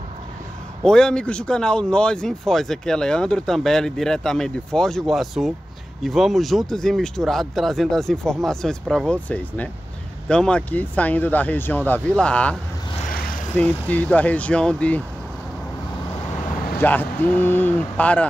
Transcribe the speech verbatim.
Oi amigos do canal Nós em Foz, aqui é Leandro Tambelli, diretamente de Foz do Iguaçu, e vamos juntos e misturados trazendo as informações para vocês, né? Estamos aqui saindo da região da Vila A, sentido a região de Jardim Paraná.